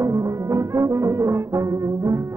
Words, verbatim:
(no speech)